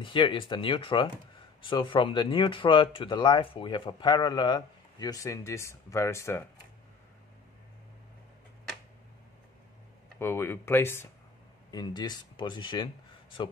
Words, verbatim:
Here is the neutral. So from the neutral to the life, we have a parallel using this varista, where we place in this position. So